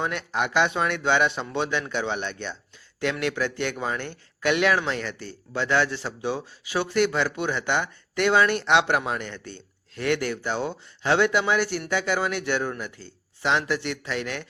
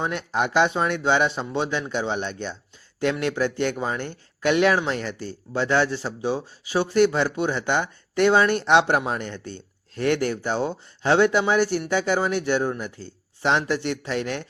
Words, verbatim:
ને આકાશવાણી દ્વારા સંબોધન કરવા લાગ્યા. તેમની પ્રત્યેક વાણી કલ્યાણમય હતી. બધા જ શબ્દો સુખથી ભરપૂર હતા. તે વાણી આ પ્રમાણે હતી: હે દેવતાઓ, હવે તમારે ચિંતા કરવાની જરૂર નથી. શાંતચિત્ત થઈને